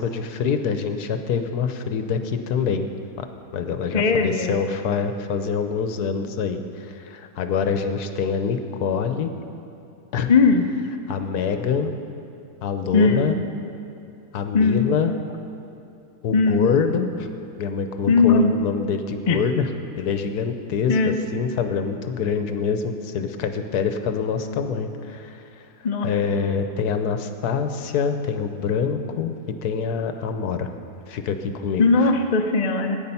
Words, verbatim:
de Frida, a gente já teve uma Frida aqui também, mas ela já faleceu faz, fazem alguns anos aí. Agora a gente tem a Nicole, hum. a Megan, a Luna, hum. a Mila, o hum. Gordo. Minha mãe colocou hum. o nome dele de Gordo. Ele é gigantesco hum. assim, sabe? Ele é muito grande mesmo. Se ele ficar de pé, ele fica do nosso tamanho. É, tem a Anastácia, tem o Branco e tem a Amora. Fica aqui comigo. Nossa Senhora!